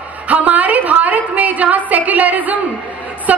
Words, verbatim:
हमारे भारत में जहां सेक्युलरिज्म